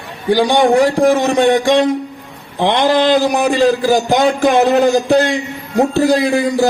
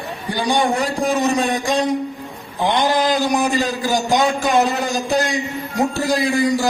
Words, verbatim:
இல்லைன்னா உழைப்போர் உரிமை இயக்கம் ஆறாவது மாடியில் இருக்கிற தாக்க அலுவலகத்தை முற்றுகையிடுகின்ற